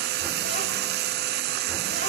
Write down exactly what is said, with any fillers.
(no speech)